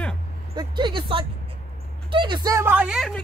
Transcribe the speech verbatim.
The king is like, king is in Miami.